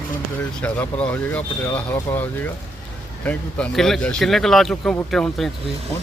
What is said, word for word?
ਸ਼ਹਿਰਾ ਭਰਾ ਹੋ ਜਾਏਗਾ, ਪਟਿਆਲਾ ਹਰਾ ਭਰਾ ਹੋ ਜਾਏਗਾ। ਥੈਂਕ ਯੂ, ਧੰਨਵਾਦ। ਕਿੰਨੇ ਕਿੰਨੇ ਕੁ ਲਾ ਚੁੱਕੇ ਹੋ ਬੂਟੇ ਹੁਣ ਤੁਸੀਂ? ਹੁਣ